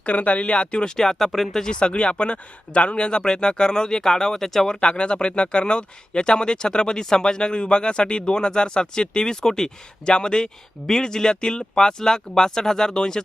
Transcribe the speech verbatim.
करण्यात आलेली अतिवृष्टी आतापर्यंतची सगळी आपण जाणून घेण्याचा प्रयत्न करणार आहोत, एक आढावा त्याच्यावर टाकण्याचा प्रयत्न करणार आहोत। याच्यामध्ये छत्रपती संभाजीनगर विभागासाठी दोन हजार सातशे तेवीस कोटी, ज्यामध्ये बीड जिल्ह्यातील पाच लाख बासष्ट हजार दोनशे